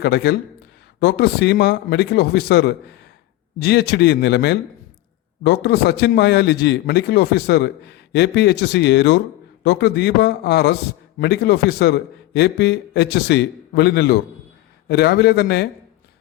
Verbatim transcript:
Kadakkal, doctor Seema medical officer G H D Nilamel, doctor Sachin Maya Liji medical officer A P H C Eroor, doctor Deepa R S medical officer A P H C Velinellur. രാവിലെ തന്നെ